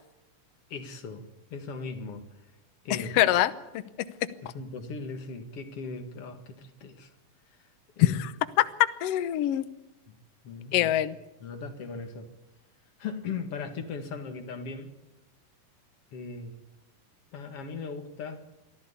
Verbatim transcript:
Eso, eso mismo. Eh, ¿verdad? es imposible, sí. Qué, qué, ah, qué tristeza. Eh, Y me bueno, notaste con eso. Para, estoy pensando que también eh, a, a mí me gusta.